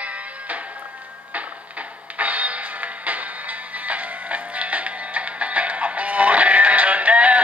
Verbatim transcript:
(no speech)